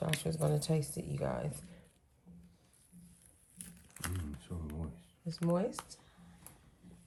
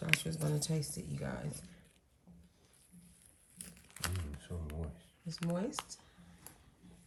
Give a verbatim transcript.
Dasha's gonna taste it, you guys. Mm, it's so moist. It's moist?